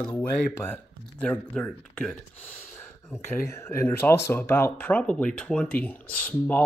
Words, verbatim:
of the way, but they're they're good. Okay, and there's also about probably twenty small